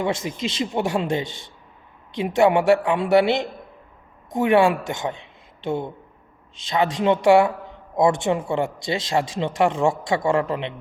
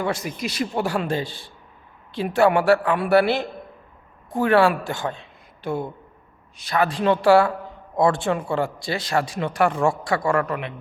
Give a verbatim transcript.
পারছি কৃষি প্রধান দেশ, কিন্তু আমাদের আমদানি কুইরা আনতে হয়। তো স্বাধীনতা অর্জন করার চেয়ে স্বাধীনতা রক্ষা করাটা অনেক